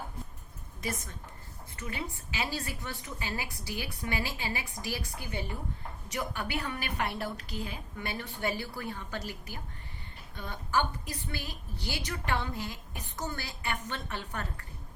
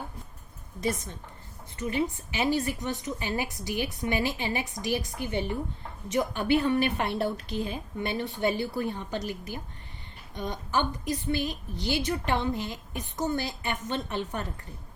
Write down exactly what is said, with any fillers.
This one students n is equals to N x D x. मैंने N x D x की value जो अभी हमने find out की है मैंने उस वैल्यू को यहाँ पर लिख दिया। uh, अब इसमें ये जो टर्म है इसको मैं एफ वन अल्फा रख रही हूँ।